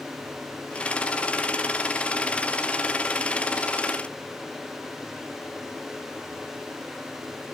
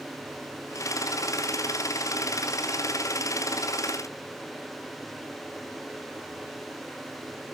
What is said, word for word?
(no speech)